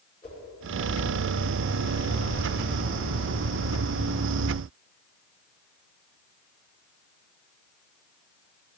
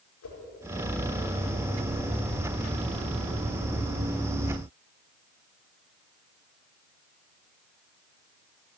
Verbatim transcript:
(no speech)